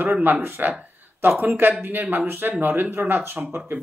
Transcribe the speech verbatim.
সাধারণ মানুষরা তখনকার দিনের মানুষরা নরেন্দ্রনাথ সম্পর্কে